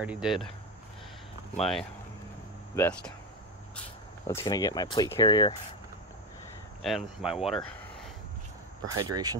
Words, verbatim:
Already did my vest. That's gonna get my plate carrier and my water for hydration.